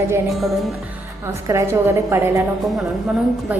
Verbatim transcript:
जेणेकरून स्क्रॅच वगैरे पडायला नको म्हणून म्हणून